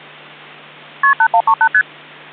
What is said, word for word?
(no speech)